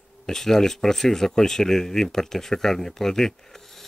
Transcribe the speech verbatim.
Начинали с простых, закончили импортные шикарные плоды.